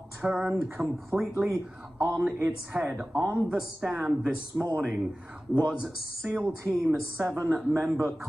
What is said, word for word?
Turned completely on its head. On the stand this morning was SEAL Team seven member